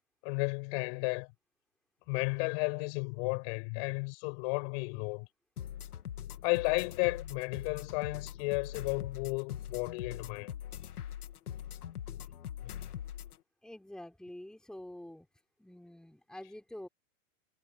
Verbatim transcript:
understand that mental health is important and should not be ignored. I like that medical science cares about both body and mind. Exactly. So, mm, as you told.